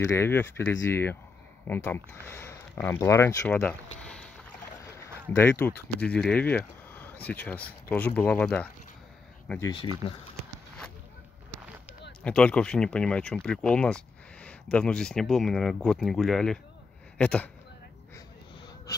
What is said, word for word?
Деревья впереди, вон там, была раньше вода. Да и тут, где деревья сейчас, тоже была вода. Надеюсь, видно. Я только вообще не понимаю, в чем прикол у нас. Давно здесь не было, мы, наверное, год не гуляли. Это...